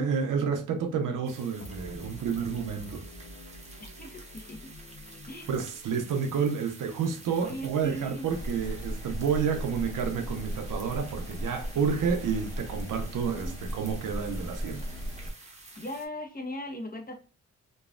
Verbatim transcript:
Eh, el respeto temeroso desde un primer momento. Pues listo, Nicole, este, justo voy a dejar porque este, voy a comunicarme con mi tatuadora porque ya urge y te comparto este, cómo queda el de la sien. Ya, genial, y me cuentas